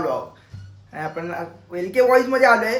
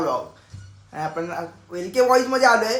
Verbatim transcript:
Blog. आपण L के voice मध्ये आलोय